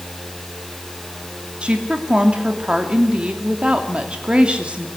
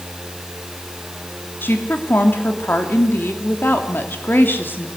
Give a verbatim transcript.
She performed her part indeed without much graciousness.